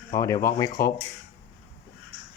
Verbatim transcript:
เพราะเดี๋ยวบล็อกไม่ครบ